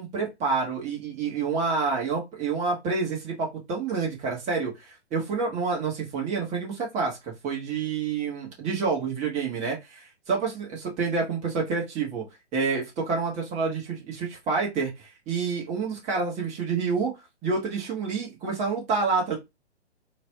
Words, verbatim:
um preparo e, e, e, uma, e, uma, e uma presença de palco tão grande, cara. Sério, eu fui numa, numa sinfonia, não foi de música clássica, foi de, de jogos, de videogame, né? Só pra você ter ideia como pessoa criativo, é, tocaram uma trilha sonora de Street Fighter e um dos caras se vestiu de Ryu e outro de Chun-Li, começaram a lutar lá.